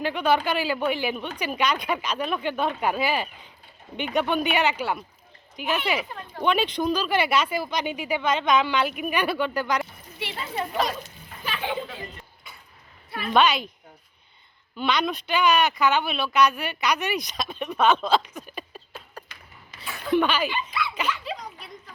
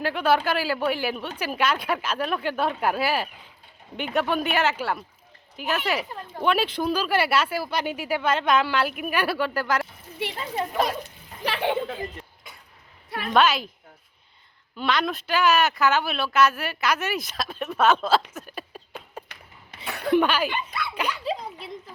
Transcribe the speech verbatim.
আপনাকে দরকার হইলে বললেন, বুঝছেন, কার কার কাজের লোকের দরকার। হ্যাঁ, বিজ্ঞাপন দিয়ে রাখলাম, ঠিক আছে। অনেক সুন্দর করে গাছে পানি দিতে পারে বা মালকিন গানা করতে পারে। ভাই মানুষটা খারাপ হইলো, কাজে কাজের হিসাবে ভালো আছে ভাই।